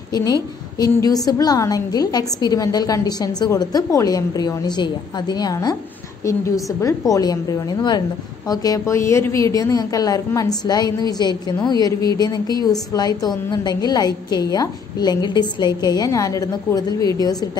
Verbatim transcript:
ഇനി ഇൻഡ്യൂസിബിൾ ആണെങ്കിൽ experimental conditions കൊടുത്ത് പോളി എംബ്രിയോണി ചെയ്യാം. അതിനെയാണ് ഇൻഡ്യൂസിബിൾ പോളി എംബ്രിയോണി എന്ന് പറയുന്നത്. ഓക്കെ, അപ്പോൾ ഈ ഒരു വീഡിയോ നിങ്ങൾക്ക് എല്ലാവർക്കും മനസ്സിലായി എന്ന് വിചാരിക്കുന്നു. ഈ ഒരു വീഡിയോ നിങ്ങൾക്ക് യൂസ്ഫുൾ ആയി തോന്നുന്നുണ്ടെങ്കിൽ ലൈക്ക് ചെയ്യുക, ഇല്ലെങ്കിൽ ഡിസ്ലൈക്ക് ചെയ്യുക. ഞാനിടുന്ന കൂടുതൽ വീഡിയോസ് ഇട്ട